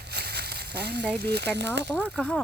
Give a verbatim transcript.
ไปทางใดดีกันเนาะโอ้กระหอก